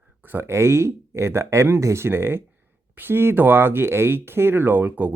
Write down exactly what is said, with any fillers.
그래서 A에다 M 대신에 P 더하기 에이케이를 넣을 거고요.